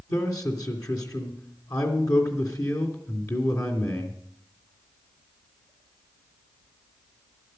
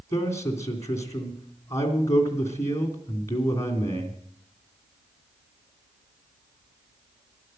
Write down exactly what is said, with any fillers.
Sir, said Sir Tristram, I will go to the field and do what I may.